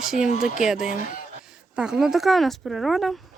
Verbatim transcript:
Ще їм докидаємо. Так, ну така у нас природа.